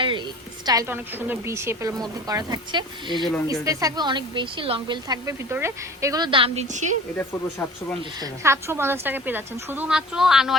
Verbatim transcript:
স্টাইলটা অনেক সুন্দর ভি শেপের মধ্যে করা থাকছে, স্পেস থাকবে অনেক বেশি, লং বেল থাকবে ভিতরে। এগুলো দাম দিচ্ছি এটা পড়বে সাতশো পঞ্চাশ টাকা, সাতশো পঞ্চাশ টাকা পেয়ে যাচ্ছেন শুধুমাত্র আনোয়ার